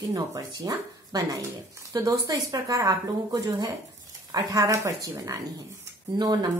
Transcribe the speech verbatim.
कि नौ पर्चियां बनाई है। तो दोस्तों इस प्रकार आप लोगों को जो है अठारह पर्ची बनानी है। नौ नंबर